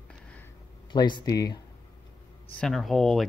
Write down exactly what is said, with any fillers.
Place the center hole